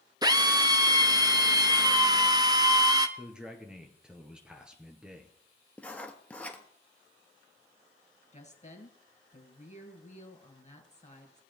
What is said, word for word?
So the dragon ate till it was past midday. Just then, the rear wheel on that side